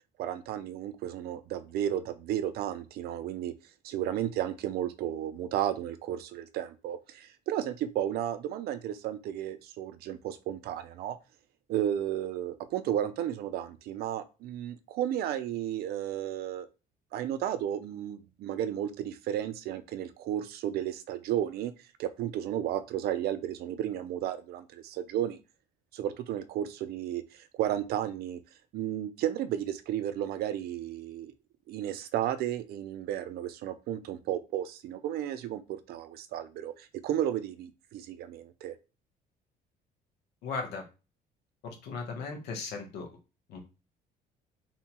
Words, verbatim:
quaranta anni comunque sono davvero, davvero tanti, no, quindi sicuramente anche molto mutato nel corso del tempo. Però senti un po', una domanda interessante che sorge un po' spontanea, no, uhm, appunto quaranta anni sono tanti, ma, mhmm, come hai uhm, hai notato, mhmm, magari molte differenze anche nel corso delle stagioni? Che appunto sono quattro, sai, gli alberi sono i primi a mutare durante le stagioni, soprattutto nel corso di quaranta anni. Mhmm, ti andrebbe di descriverlo magari in estate e in inverno, che sono appunto un po' opposti, no, come si comportava quest'albero e come lo vedevi fisicamente? Guarda, fortunatamente essendo un